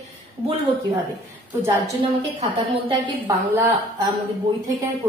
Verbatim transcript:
বলবো কিভাবে। তো যার জন্য আমাকে খাতার মধ্যে আগে বাংলা আমাদের বই থেকে